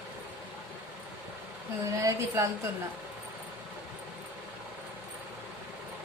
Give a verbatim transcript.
నేనైతే ఇట్లా అలుతున్నా.